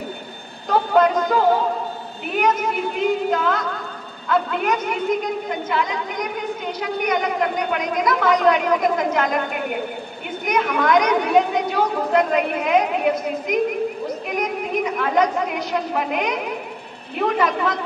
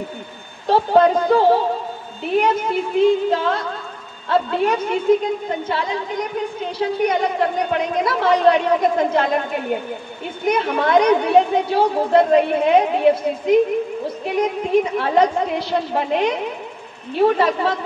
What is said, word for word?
तो परसों डीएफसीसी का, अब डीएफसीसी के संचालन के लिए फिर स्टेशन भी अलग करने पड़ेंगे ना मालगाड़ियों के संचालन के लिए, इसलिए हमारे जिले से जो गुजर रही है डीएफसीसी उसके लिए तीन अलग स्टेशन बने। न्यू नगमा